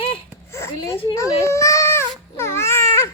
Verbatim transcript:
Ülün şimdi.